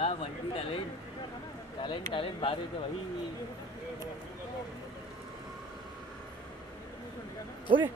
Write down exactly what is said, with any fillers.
हाँ multi talent talent talent बाहर है वही।